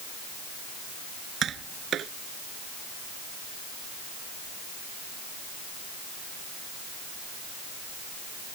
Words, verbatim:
(no speech)